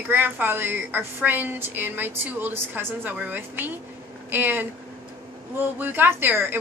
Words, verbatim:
My grandfather, our friend, and my two oldest cousins that were with me, and well, we got there and